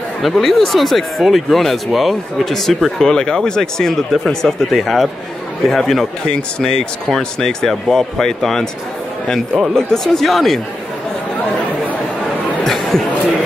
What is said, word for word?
And I believe this one's like fully grown as well, which is super cool. Like I always like seeing the different stuff that they have. They have, you know, king snakes, corn snakes, they have ball pythons. And oh look, this one's yawning.